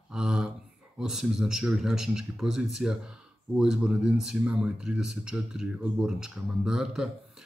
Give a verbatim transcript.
a osim znači ovih načelničkih pozicija u ovoj izbornoj jedinici imamo i trideset četiri odbornička mandata,